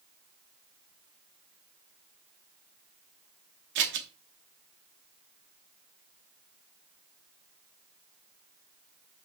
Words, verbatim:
(no speech)